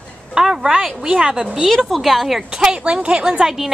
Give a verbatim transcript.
All right, we have a beautiful gal here, Caitlin. Caitlin's I D